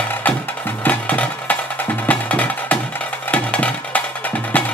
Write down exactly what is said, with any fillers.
(no speech)